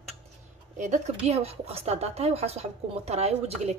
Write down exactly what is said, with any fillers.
dadka biyaha wax ku qasta daatay waxaas wax ku mataraayo wajiga